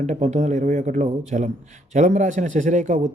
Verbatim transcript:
అంటే పంతొమ్మిది వందల ఇరవై ఒకటిలో చలం చలం రాసిన శశిరేఖ